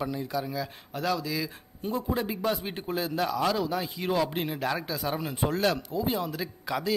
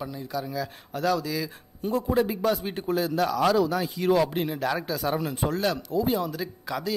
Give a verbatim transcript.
பண்ணியிருக்காருங்க. அதாவது உங்கள் கூட பிக் பாஸ் வீட்டுக்குள்ளே இருந்த ஆரவ் தான் ஹீரோ அப்படின்னு டேரக்டர் சரவணன் சொல்ல ஓவியா வந்துட்டு கதையை